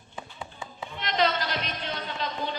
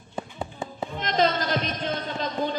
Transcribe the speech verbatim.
Ito ang nakabidyo sa pagbuno